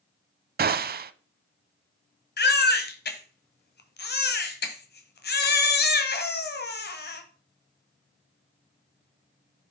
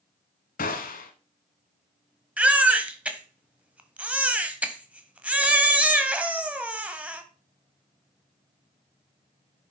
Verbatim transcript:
(no speech)